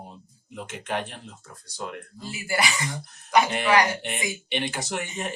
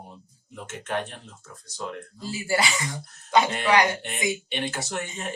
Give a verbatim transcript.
lo que callan los profesores, ¿no? Literal, tal eh, cual, eh, sí. En el caso de ella,